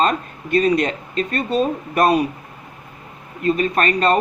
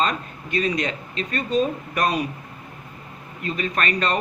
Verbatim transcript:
are given there. If you go down, you will find out